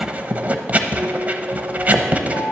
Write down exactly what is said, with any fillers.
(no speech)